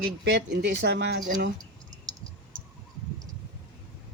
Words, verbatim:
gigpit, hindi sa mag ano